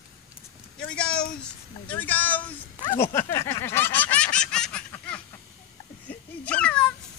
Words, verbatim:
Here he goes. Maybe. There he goes. He jumped.